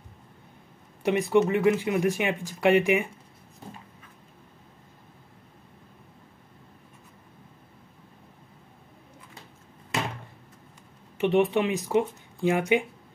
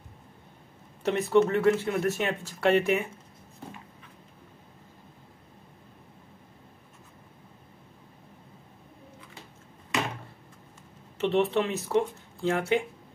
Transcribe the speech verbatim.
तो हम इसको ग्लू गन की मदद से यहाँ पे चिपका देते हैं। तो दोस्तों हम इसको यहाँ पे